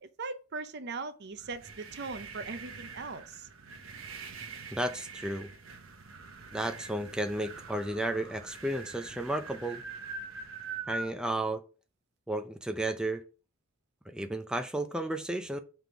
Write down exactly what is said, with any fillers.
It's like personality sets the tone for everything else. That's true. That song can make ordinary experiences remarkable. Hanging out, working together, or even casual conversation.